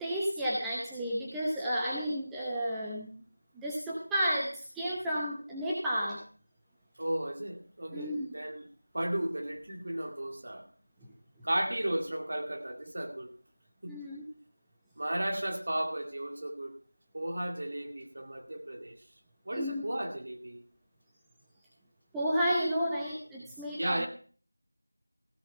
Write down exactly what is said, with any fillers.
taste yet actually because uh, I mean uh, this tukpa it came from Nepal. Oh, is it? Okay. Mm. Then Padu, the little twin of dosa. Kati rolls from Calcutta. These are good. Mm. Maharashtra's pav bhaji also good. Poha jalebi from Madhya Pradesh. What is a Mm. poha jalebi? Poha, you know, right? It's made of Yeah,